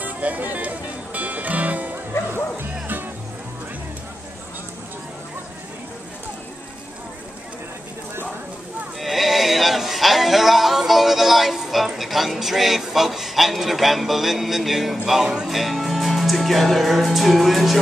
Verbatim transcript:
And hurrah for the life of the country folk, and a ramble in the new mown hen. Together to enjoy